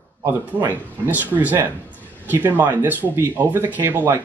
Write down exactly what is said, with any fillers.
other point, when this screws in, keep in mind this will be over the cable like